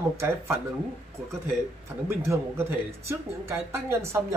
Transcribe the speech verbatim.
một cái phản ứng của cơ thể, phản ứng bình thường của cơ thể trước những cái tác nhân xâm nhập